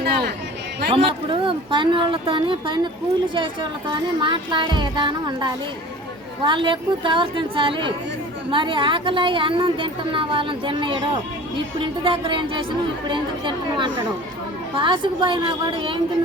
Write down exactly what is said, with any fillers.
అప్పుడు పని వాళ్ళతోని పని కూలి చేసే వాళ్ళతోని మాట్లాడే విధానం ఉండాలి. వాళ్ళు ఎక్కువ ప్రవర్తించాలి. మరి ఆకలి అన్నం తింటున్న వాళ్ళని తిన్నయడం, ఇప్పుడు ఇంటి దగ్గర ఏం చేసినాం ఇప్పుడు ఎందుకు తింటున్నాం అంటాడు. పాసుకు పోయినా కూడా ఏంటి